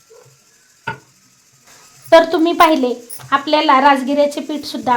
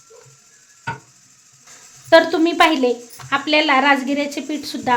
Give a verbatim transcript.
तर तुम्ही पाहिले आपल्याला राजगिऱ्याचे पीठ सुद्धा